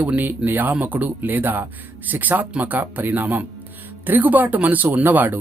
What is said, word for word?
దేవుని నియామకుడు లేదా శిక్షాత్మక పరిణామం. తిరుగుబాటు మనసు ఉన్నవాడు